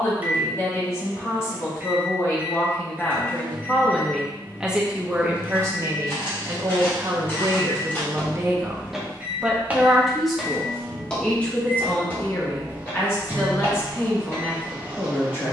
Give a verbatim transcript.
agree that it is impossible to avoid walking about during the following week as if you were impersonating an old colored waiter with a lumbago. But there are two schools, each with its own theory as to the less painful method.